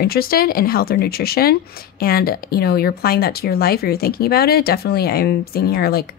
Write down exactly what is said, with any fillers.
interested in health or nutrition and, you know, you're applying that to your life or you're thinking about it, definitely I'm seeing here like